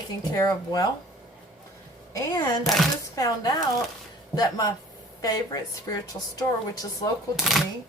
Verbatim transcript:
taken care of well. And I just found out that my favorite spiritual store, which is local to me,